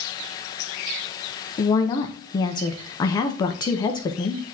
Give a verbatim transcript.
"Why not?" he answered. "I have brought two heads with me.